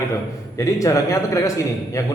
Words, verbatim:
gitu. Jadi jaraknya tuh kira-kira segini. Yang